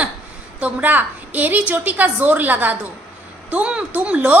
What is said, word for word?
তোমরা এরই চটি কা জোর লাগা দো। तुम तुम लोग